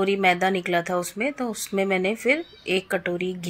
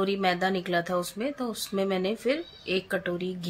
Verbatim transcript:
कटोरी मैदा निकला था उसमें, तो उसमें मैंने फिर एक कटोरी घी